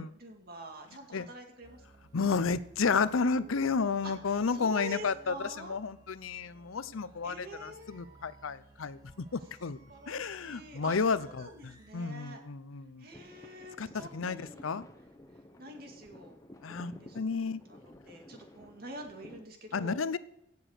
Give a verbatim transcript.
ルンバ、ちゃんとえ、働いてくれますか？もうめっちゃ働くよ。もうあ、この子がいなかったら、そうです私もか？本当に、もしも壊れたらすえぐ買い買い買う買う。素敵。あ、迷わず買う。そうなんですうんうんうんね。うんうん。へえ、使った時ないですか？ないんですよ。ああ、ほんとです。に。なので、ちょっとこう悩んではいるんですけあ、ど、悩んで